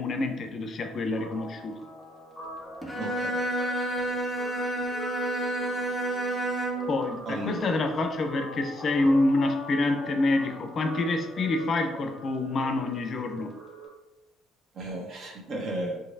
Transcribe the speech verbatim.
comunemente credo sia quella riconosciuta. Poi, eh, questa te la faccio perché sei un, un aspirante medico. Quanti respiri fa il corpo umano ogni giorno? Eh, eh,